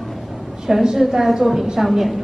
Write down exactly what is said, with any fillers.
诠释在作品上面。